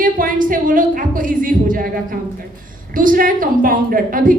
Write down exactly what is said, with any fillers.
ये पॉइंट्स है वो लोग आपको इजी हो जाएगा काम कर। दूसरा है कंपाउंडर। अभी